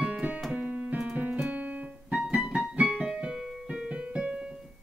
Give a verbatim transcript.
(no speech)